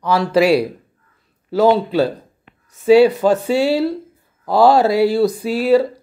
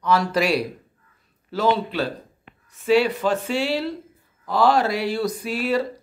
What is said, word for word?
entrée. L'oncle, c'est facile à réussir